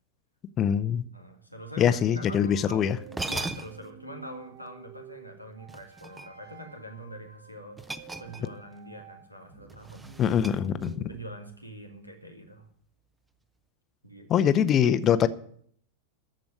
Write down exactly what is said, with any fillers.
Hmm, iya sih, jadi lebih seru ya. seru-seru. Cuman tahun tahun depan saya nggak tahu ini price war berapa. Itu kan tergantung dari hasil penjualan dia kan selama satu tahun. Penjualan skin kayak kayak gitu. Oh, Gitu. jadi di Dota